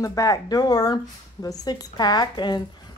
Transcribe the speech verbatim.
the back door, the six pack, and